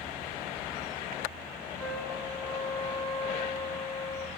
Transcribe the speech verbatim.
(no speech)